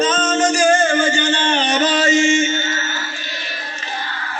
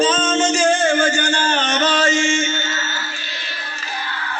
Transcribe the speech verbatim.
Namdev Janabai